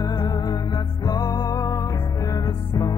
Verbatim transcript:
that's lost in a song.